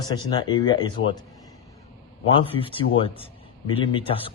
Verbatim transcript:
sectional area is what one hundred fifty what millimeters